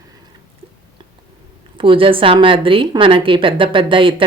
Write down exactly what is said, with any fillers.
పూజ సామాగ్రి మనకి పెద్ద పెద్ద ఇత్తడి